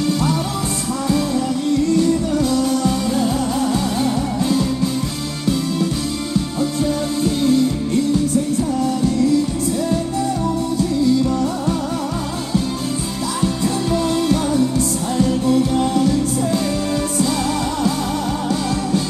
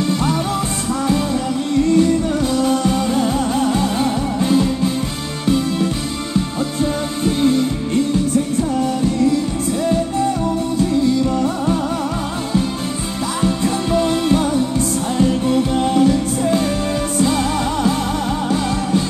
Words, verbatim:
바로 사랑이더라. 어차피 인생살이 새내오지만 딱 한 번만 살고 가는 세상.